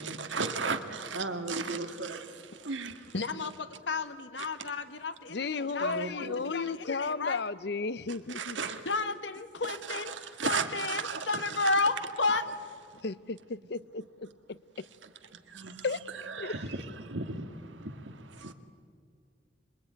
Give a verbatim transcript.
I don't really give a fuck. And that motherfucker calling me, nah, dog, get off the G, internet. Who, G, who you talking right? about, G? Jonathan, Clifton, Clifton, Thunder Girl, fuck.